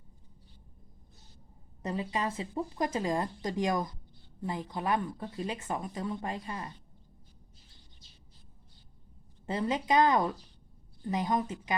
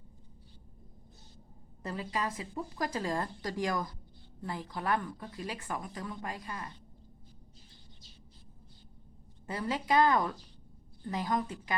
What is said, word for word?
เติมเลขเก้าเสร็จปุ๊บก็จะเหลือตัวเดียวในคอลัมน์ก็คือเลขสองเติมลงไปค่ะเติมเลขเก้าในห้องติดกัน